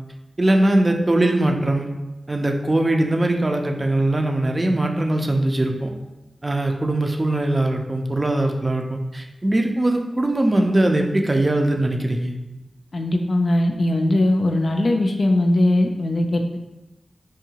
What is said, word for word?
இல்லன்னா இந்த தொழில் மாற்றம், இந்த கோவிட் இந்த மாரி காலகட்டங்கள்லாம் நம்ம நெறைய மாற்றங்கள் சந்திச்சிருப்போம். அ குடும்ப சூழ்நிலையில ஆகட்டும், பொருளாதாரத்தில ஆகட்டும். இப்படி இருக்கும்போது குடும்பம் வந்து அத எப்படி கையாளுதுன்னு நெனைக்கிறீங்க? கண்டிப்பாங்க. நீங்க வந்து ஒரு நல்ல விஷயம் வந்து வந்து கேட்டு